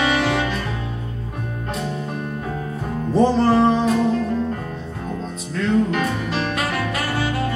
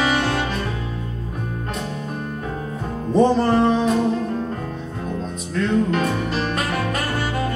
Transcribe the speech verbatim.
Woman, what's new?